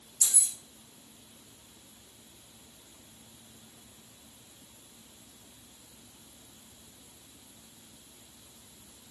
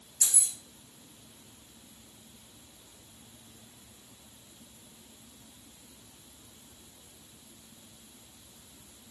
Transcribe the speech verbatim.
(no speech)